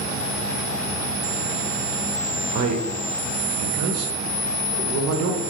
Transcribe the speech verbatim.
I... because... Well, I don't...